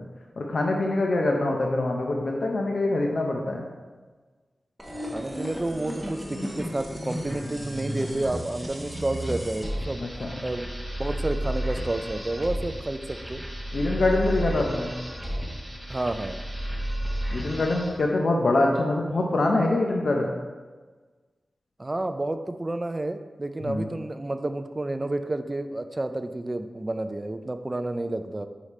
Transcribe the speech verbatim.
और खाने पीने का क्या करना होता है फिर वहाँ पे? कुछ मिलता है खाने का, ये खरीदना पड़ता है? खाने पीने तो वो तो कुछ टिकट के साथ कॉम्प्लीमेंट्री तो नहीं देते आप, अंदर में स्टॉल्स रहता है सब। अच्छा, बहुत सारे खाने का स्टॉल्स रहता है, वो सब खरीद सकते हैं। ईडन गार्डन में जाना था? हाँ हाँ, ईडन गार्डन कहते हैं बहुत बड़ा, अच्छा मतलब बहुत पुराना है क्या ईडन गार्डन? हाँ बहुत तो पुराना है, लेकिन अभी तो मतलब उसको रेनोवेट करके अच्छा तरीके से बना दिया है, उतना पुराना नहीं लगता।